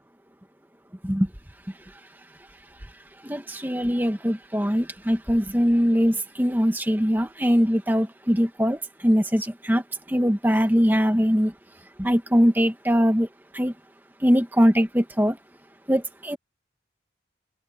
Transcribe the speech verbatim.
That's really a good point. My cousin lives in Australia, and without video calls and messaging apps, I would barely have any eye contact, uh, with- eye, any contact with her. It's